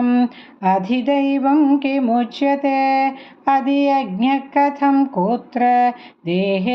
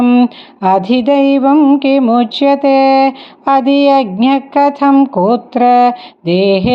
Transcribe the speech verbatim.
अधिदैवं किमुच्यते अधियज्ञः कथं कुत्र देहे